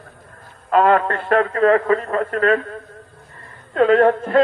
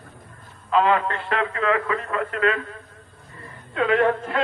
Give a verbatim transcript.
আমার পীর সাহেব খলিফা ছিলেন, চলে যাচ্ছে।